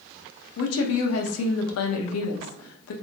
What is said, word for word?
Which of you has seen the planet Venus?